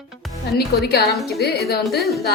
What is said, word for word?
தண்ணி கொதிக்க ஆரம்பிக்குது. இதை வந்து இந்த